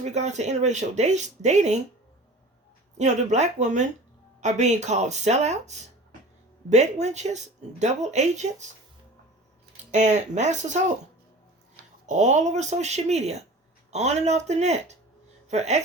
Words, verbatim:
in regards to interracial dating, you know, the black women are being called sellouts, bed wenches, double agents, and masters hoe all over social media, on and off the net, for